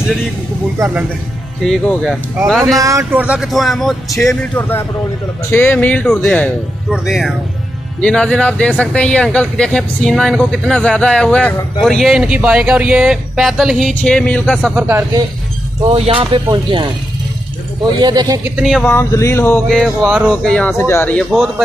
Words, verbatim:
ਜਿਹੜੀ ਕਬੂਲ ਕਰ ਲੈਂਦੇ। ठीक हो गया। मैं टुरदा कितों आया, मैं छह मील टुरदा है, पेट्रोल नहीं तो लगा। छह मील टुरदे आए हो? टुरदे हैं जी। नाज़रीन आप देख सकते हैं ये अंकल देखें पसीना इनको कितना ज्यादा आया हुआ है और ये इनकी बाइक है और ये पैदल ही छह मील का सफर करके तो यहाँ पे पहुँचे हैं। तो ये देखें कितनी अवाम जलील हो के ख्वार हो के यहाँ से जा रही है। बहुत